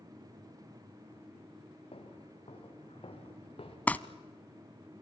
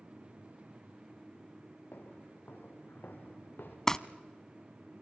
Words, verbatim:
(no speech)